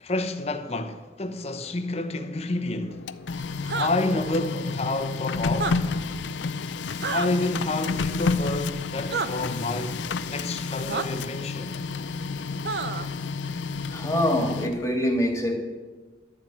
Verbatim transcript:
Fresh nutmeg. That's a secret ingredient. I never have thought of. I will have to remember that for my next culinary adventure. Oh, it really makes it